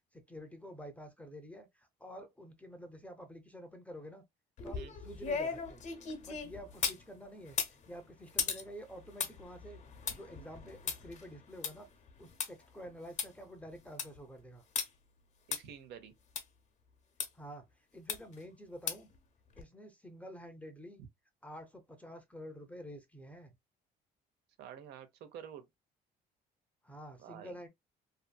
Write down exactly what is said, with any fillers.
Security को bypass कर दे रही है, और उनकी मतलब जैसे आप एप्लीकेशन ओपन करोगे ना तो आप स्विच ये आपको स्विच करना नहीं है, ये आपके सिस्टम में रहेगा, ये ऑटोमेटिक वहाँ से जो एग्जाम पे स्क्रीन पे डिस्प्ले होगा ना उस टेक्स्ट को एनालाइज करके आपको डायरेक्ट आंसर शो कर देगा स्क्रीन पर ही। हाँ, इनफैक्ट मेन चीज बताऊं, इसने सिंगल हैंडेडली आठ सौ पचास करोड़ रुपए रेज किए हैं। साढ़े आठ सौ करोड़? हाँ, सिंगल हैंड